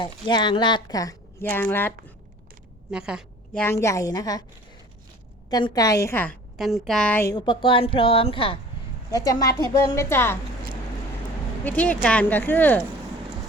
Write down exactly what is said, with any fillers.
ยางรัดค่ะยางรัดนะคะยางใหญ่นะคะกรรไกรค่ะกรรไกรอุปกรณ์พร้อมค่ะเดี๋ยวจะมัดให้เบิ้งนะจ้ะวิธีการก็คือ